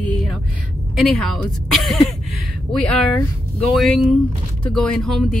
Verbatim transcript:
you know. Anyhow, we are going to go in Home Depot.